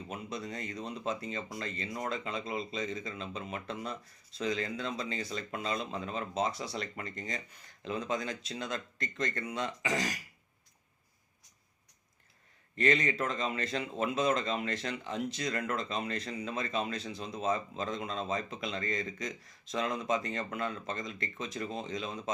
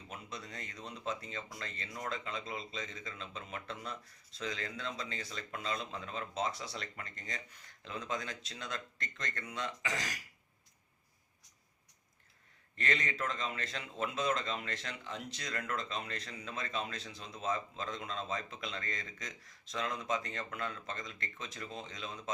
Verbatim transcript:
ஒன்பதுங்க. இது வந்து பார்த்தீங்க அப்படின்னா என்னோட கணக்கு வழக்கில் இருக்கிற நம்பர் மட்டும்தான். ஸோ இதில் எந்த நம்பர் நீங்கள் செலக்ட் பண்ணாலும் அந்த நம்பரை பாக்ஸாக செலக்ட் பண்ணிக்கோங்க. அதில் வந்து பார்த்தீங்கன்னா சின்னதாக டிக் வைக்கிறது தான். ஏழு எட்டோட காம்பினேஷன், ஒன்பதோட காம்பினேஷன், அஞ்சு ரெண்டோட காம்பினேஷன், இந்த மாதிரி காம்பினேஷன்ஸ் வந்து வா வரதுக்கு உண்டான வாய்ப்புகள் நிறைய இருக்குது. ஸோ அதனால் வந்து பார்த்தீங்க அப்படின்னா பக்கத்தில் டிக் வச்சுருக்கோம். இதில் வந்து